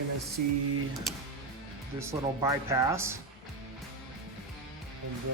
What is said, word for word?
Gonna see this little bypass. And then